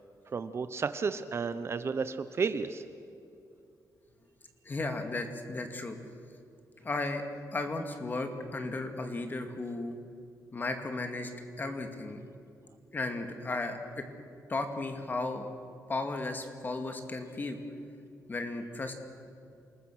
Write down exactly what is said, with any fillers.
from both success and as well as from failures. Yeah, that's that's true. I I once worked under a leader who micromanaged everything, and I, it taught me how powerless followers can feel when trust